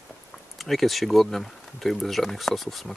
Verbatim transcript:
Jak jest się głodnym, to i bez żadnych sosów smakuje.